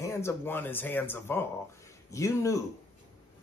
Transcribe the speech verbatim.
Hands of one is hands of all. You knew